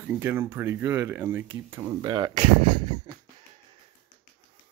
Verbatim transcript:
can get them pretty good, and they keep coming back.